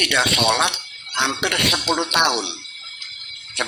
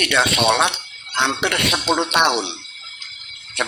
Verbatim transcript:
tidak sholat hampir sepuluh tahun.